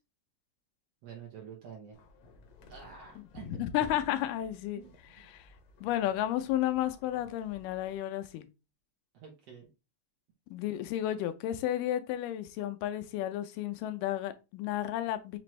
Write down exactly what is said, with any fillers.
Bueno, yo Lutania. Ah. Ay, sí. Bueno, hagamos una más para terminar ahí ahora sí. Ok. Di- sigo yo. ¿Qué serie de televisión parecida a Los Simpson daga- narra la